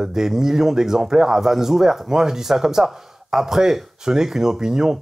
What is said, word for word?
des millions d'exemplaires à vannes ouvertes. Moi, je dis ça comme ça. Après, ce n'est qu'une opinion